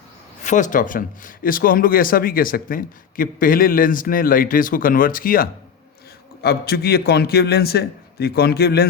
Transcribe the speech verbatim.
First option. इसको हम लोग ऐसा भी कह सकते हैं कि पहले लेंस ने लाइट रेज को कन्वर्ज किया, अब चूंकि ये कॉन्केव लेंस है तो ये कॉन्केव लेंस